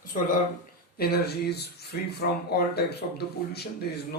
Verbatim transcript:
solar energy is free from all types of the pollution. There is no